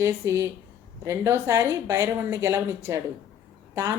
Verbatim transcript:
చేసి రెండోసారి భైరవుణ్ణి గెలవనిచ్చాడు. తాను